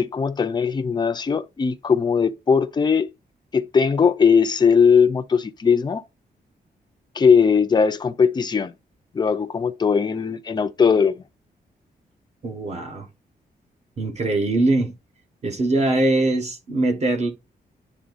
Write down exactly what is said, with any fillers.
como tal en el gimnasio y como deporte que tengo es el motociclismo, que ya es competición. Lo hago como todo en, en autódromo. Wow, increíble. Eso ya es meter